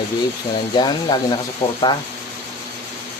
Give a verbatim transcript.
Babes na nandyan, lagi nakasuporta.